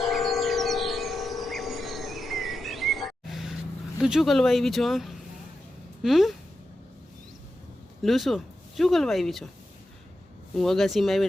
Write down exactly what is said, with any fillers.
તું શું કરવા આવી છો? હમ લુસુ શું કરવા આવી છો? હું અગાસીમાં આવી